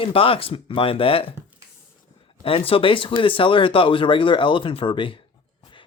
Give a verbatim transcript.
box, mind that. And so basically the seller had thought it was a regular elephant Furby.